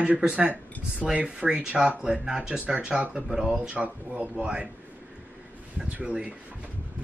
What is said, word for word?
one hundred percent slave-free chocolate, not just our chocolate, but all chocolate worldwide. That's really